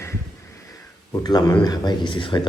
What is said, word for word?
উঠলাম, আমি হাঁপাই গেছি ছয়টা